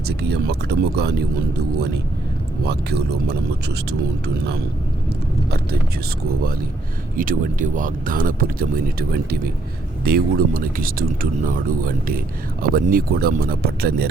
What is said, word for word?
రాజకీయ మకుటముగాని ఉండు అని వాక్యంలో మనము చూస్తూ ఉంటున్నాము. అర్థం చేసుకోవాలి, ఇటువంటి వాగ్దానపూరితమైనటువంటివి దేవుడు మనకిస్తుంటున్నాడు అంటే అవన్నీ కూడా మన పట్ల